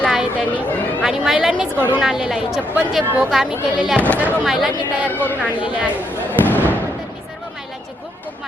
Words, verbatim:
आहे त्यांनी आणि महिलांनीच घडून आणलेला आहे. छप्पन जे भोग आम्ही केलेले आहेत सर्व महिलांनी तयार करून आणलेले आहेत.